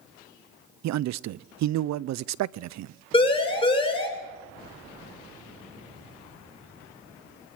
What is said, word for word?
He understood. He knew what was expected of him.